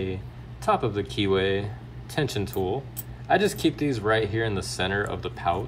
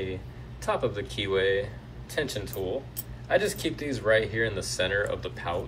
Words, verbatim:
The top of the keyway tension tool. I just keep these right here in the center of the pouch.